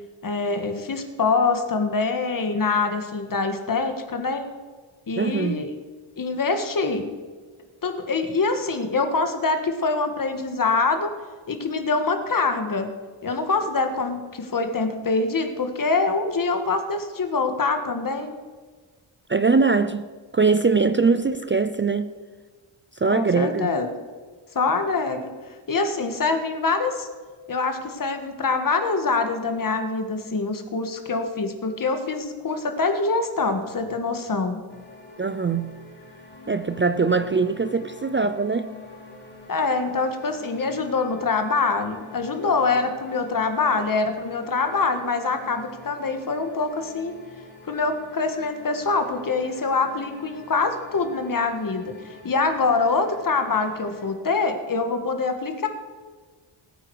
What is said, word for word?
É, fiz pós também na área assim, da estética, né? Uhum. E investi. Tudo, e, e, assim, eu considero que foi um aprendizado e que me deu uma carga. Eu não considero como que foi tempo perdido, porque um dia eu posso decidir voltar também, É verdade. Conhecimento não se esquece, né? Só com agrega. certeza. Só agrega. E assim, serve em várias. Eu acho que serve para várias áreas da minha vida, assim, os cursos que eu fiz, porque eu fiz curso até de gestão, pra você ter noção. Aham. É, porque para ter uma clínica você precisava, né? É, então, tipo assim, me ajudou no trabalho? Ajudou, era pro meu trabalho? Era pro meu trabalho, mas acaba que também foi um pouco assim pro meu crescimento pessoal, porque isso eu aplico em quase tudo na minha vida. E agora, outro trabalho que eu for ter, eu vou poder aplicar.